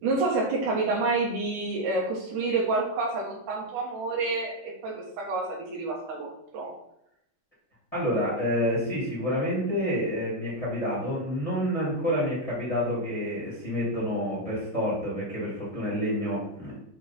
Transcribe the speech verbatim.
Non so se a te capita mai di, ehm, costruire qualcosa con tanto amore e poi questa cosa ti si rivolta contro. Allora, ehm, sì, sicuramente, ehm, mi è capitato. Non ancora mi è capitato che si mettono per storto, perché per fortuna il legno, mhmm